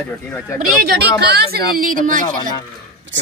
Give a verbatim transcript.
जोटी no check बड़ी जोटी खास लीली माशाल्लाह।